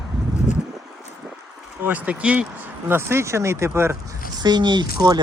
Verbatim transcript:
Ось такий насичений тепер синій колір.